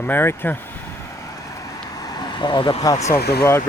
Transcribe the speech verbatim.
America or other parts of the world.